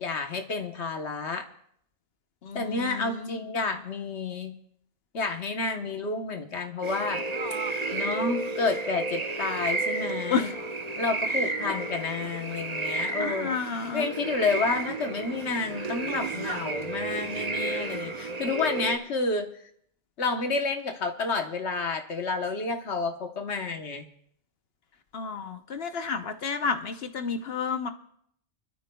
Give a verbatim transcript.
อย่าให้เป็นภาระอืแต่เนี่ยเอาจริงมอยากมี อยากให้นางมีลูกเหมือนกัน เพราะว่าเนาะเกิดแก่เจ็บตายใช่ไหมเราก็ผูกพันกับนางอะไรอย่างเงี้ยเออก็ยังคิดอยู่เลยว่าถ้าเกิดไม่มีนางต้องแบบเหงามากแน่ๆเลยคือทุกวันเนี้ยคือ เราไม่ได้เล่นกับเขาตลอดเวลา แต่เวลาเราเรียกเขาอะเขาก็มาไง อ๋อก็เนี่ยจะถามว่าเจ๊แบบไม่คิดจะมีเพิ่มหรอ